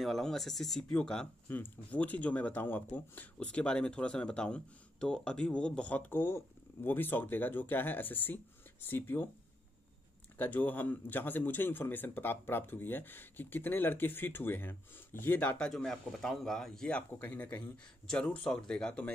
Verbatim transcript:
वाला हूँ SSC CPO का। वो चीज़ जो मैं बताऊँ आपको उसके बारे में थोड़ा सा मैं बताऊँ तो अभी वो बहुत को वो भी शौक देगा, जो क्या है एसएससी सीपीओ का, जो हम जहाँ से मुझे इन्फॉर्मेशन प्राप्त हुई है कि कितने लड़के फिट हुए हैं। ये डाटा जो मैं आपको बताऊंगा ये आपको कहीं ना कहीं जरूर शौक देगा। तो मैं